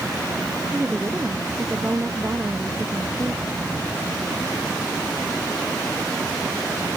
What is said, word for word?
Look at the little one. It's a donut bottle and it's different.